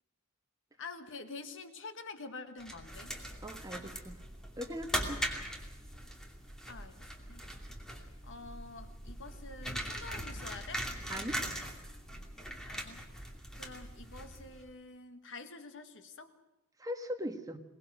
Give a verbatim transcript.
아, 대, 대신 최근에 개발된 거 안 돼? 어, 알겠어. 왜 생각했어? 아, 알겠어. 어, 이것은 손으로 써야 돼? 아니? 그럼 이것은 다이소에서 살 수 있어? 살 수도 있어.